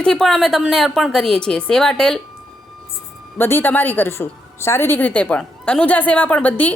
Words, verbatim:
થી પણ અમે તમને અર્પણ કરીએ છીએ. સેવા ટેલ બધી તમારી કરશું, શારીરિક રીતે પણ. તનુજા સેવા પણ બધી